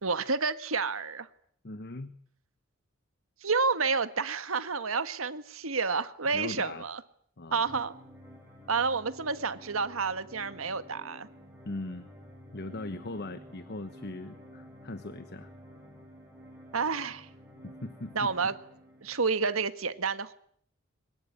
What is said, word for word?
我的个天儿啊！嗯哼，又没有答案，我要生气了。为什么？啊，完了，我们这么想知道它了，竟然没有答案。嗯，留到以后吧，以后去探索一下。哎，那我们出一个那个简单的